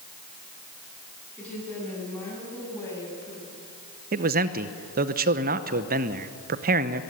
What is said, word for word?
It is an admirable way of putting it. It was empty, though the children ought to have been there, preparing their